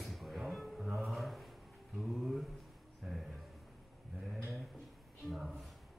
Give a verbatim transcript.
거예요. 하나, 둘, 셋, 넷, 하나,